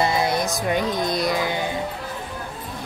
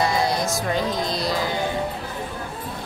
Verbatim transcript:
Guys, we're here.